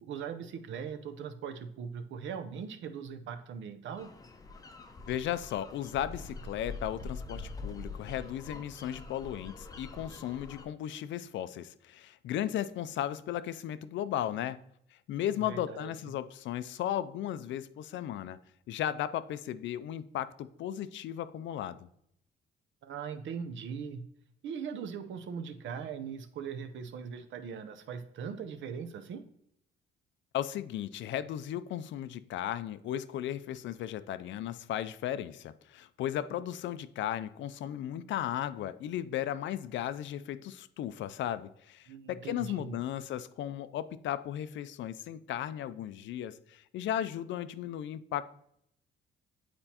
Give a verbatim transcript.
Usar bicicleta ou transporte público realmente reduz o impacto ambiental? Veja só, usar bicicleta ou transporte público reduz emissões de poluentes e consumo de combustíveis fósseis, grandes responsáveis pelo aquecimento global, né? Mesmo adotando Verdade. essas opções só algumas vezes por semana, já dá para perceber um impacto positivo acumulado. Ah, entendi. E reduzir o consumo de carne e escolher refeições vegetarianas faz tanta diferença assim? É o seguinte, reduzir o consumo de carne ou escolher refeições vegetarianas faz diferença, pois a produção de carne consome muita água e libera mais gases de efeito estufa, sabe? Hum, Pequenas Entendi. mudanças, como optar por refeições sem carne alguns dias, já ajudam a diminuir o impacto.